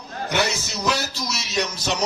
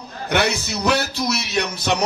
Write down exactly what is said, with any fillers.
Rais wetu William Samoei